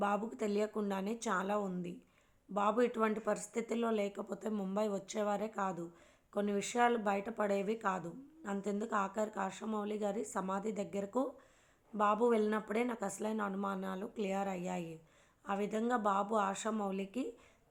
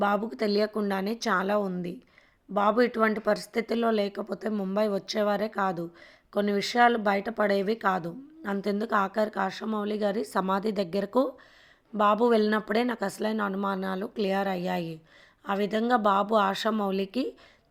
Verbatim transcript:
బాబుకు తెలియకుండానే చాలా ఉంది. బాబు ఇటువంటి పరిస్థితుల్లో లేకపోతే ముంబై వచ్చేవారే కాదు. కొన్ని విషయాలు బయటపడేవి కాదు. అంతెందుకు ఆఖరికి ఆశామౌళి గారి సమాధి దగ్గరకు బాబు వెళ్ళినప్పుడే నాకు అసలైన అనుమానాలు క్లియర్ అయ్యాయి. ఆ విధంగా బాబు ఆశామౌళికి